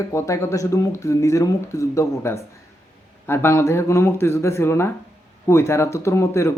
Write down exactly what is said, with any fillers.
কথায় কথা শুধু মুক্তিযুদ্ধ, নিজের মুক্তিযুদ্ধ ফোকাস, আর বাংলাদেশের কোনো মুক্তিযুদ্ধ ছিল না। কই তারা তো তোর মতো এরকম